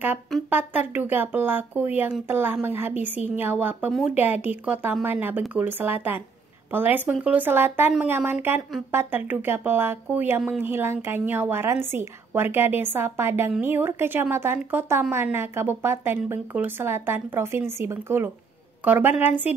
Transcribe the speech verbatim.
Keempat terduga pelaku yang telah menghabisi nyawa pemuda di Kota Mana, Bengkulu Selatan. Polres Bengkulu Selatan mengamankan empat terduga pelaku yang menghilangkan nyawa Ransi, warga desa Padang Niur, Kecamatan Kota Mana, Kabupaten Bengkulu Selatan, Provinsi Bengkulu. Korban Ransi